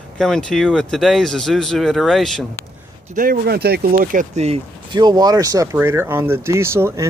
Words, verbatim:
Coming to you with today's Isuzu iteration. Today we're going to take a look at the fuel water separator on the diesel engine.